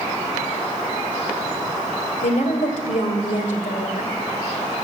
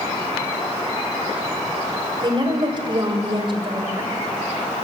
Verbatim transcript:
They never looked beyond the edge of the road.